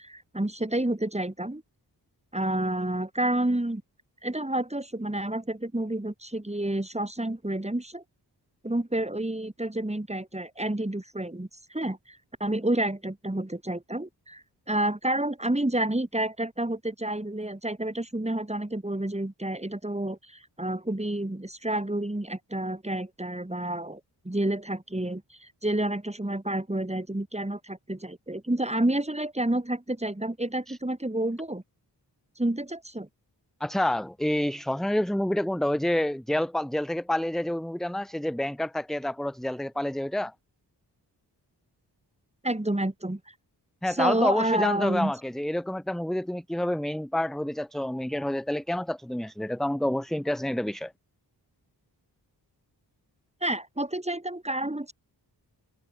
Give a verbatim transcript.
আমি সেটাই হতে চাইতাম। আহ কারণ এটা হয়তো স- মানে আমার ফেভারিট মুভি হচ্ছে গিয়ে শশ্যাঙ্ক রিডেম্পশন, এবং ফের- ওইটার যে মেইন ক্যারেক্টার অ্যান্ডি ডুফ্রেন্স, হ্যাঁ, আমি ওই ক্যারেক্টারটা হতে চাইতাম। আহ, কারণ আমি জানি ক্যারেক্টারটা হতে চাইলে চাইতাম, এটা শুনে হয়তো অনেকে বলবে যে ক্যা- এটা তো আহ, খুবই স্ট্রাগলিং একটা ক্যারেক্টার, বা জেলে থাকে, জেলে অনেকটা সময় পার করে দেয়, তুমি কেন থাকতে চাইতে? কিন্তু আমি আসলে কেন থাকতে চাইতাম এটা কি তোমাকে বলবো? শুনতে চাচ্ছো? আচ্ছা, এই শ্মশান রিডেম্পশন মুভিটা কোনটা? ওই যে জেল পা- জেল থেকে পালিয়ে যায় যে ওই মুভিটা না? সে যে ব্যাংকার থাকে তারপর হচ্ছে জেল থেকে পালিয়ে যায় ওইটা? একদম একদম। হ্যাঁ, সো তাহলে তো অবশ্যই জানতে হবে আমাকে যে এরকম একটা মুভিতে তুমি কিভাবে মেইন পার্ট হতে চাচ্ছ, মেইন ক্যারেক্টার হতে, তাহলে কেন চাচ্ছ তুমি আসলে? এটা তো আমাকে অবশ্যই ইন্টারেস্টিং একটা বিষয়। হ্যাঁ, হতে চাইতাম কারণ হচ্ছে